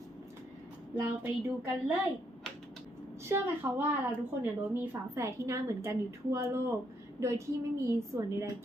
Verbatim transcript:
เราไปดูกันเลยเชื่อไหมคะว่าเราทุกคนเนี่ยล้วนมีฝาแฝดที่หน้าเหมือนกันอยู่ทั่วโลกโดยที่ไม่มีส่วนใด